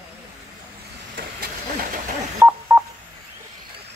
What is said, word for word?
(no speech)